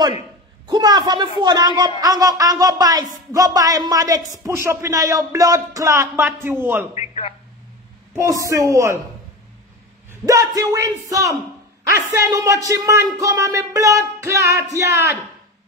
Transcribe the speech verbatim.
Come off of my phone and go and go and go buy go buy Madex push up in your blood clot batty hole. Pussy hole. Dirty Winsome. I say no much man come on me blood clot yard.